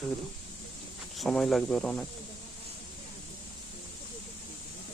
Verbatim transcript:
সময় লাগবে আর অনেক।